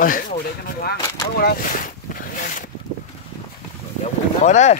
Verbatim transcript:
Để ngồi đây cho nó loang. Ngồi đây. Ngồi đây.